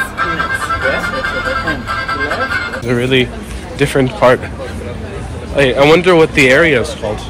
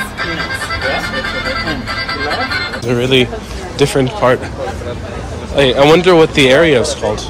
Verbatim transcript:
It's a really different part. I, I wonder what the area is called.